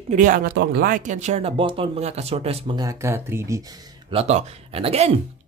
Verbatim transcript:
nyo diha ang atong like and share na button mga ka-sorters, mga ka three D Lotto. And again,